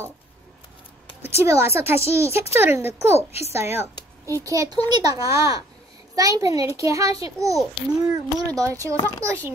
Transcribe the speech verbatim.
집에 와서 다시 색소를 넣고 했어요. 이렇게 통에다가 사인펜을 이렇게 하시고 물, 물을 넣으시고 섞으시면